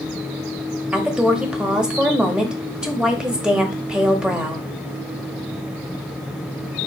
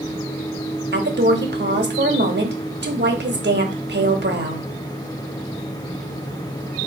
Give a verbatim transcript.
At the door he paused for a moment to wipe his damp, pale brow.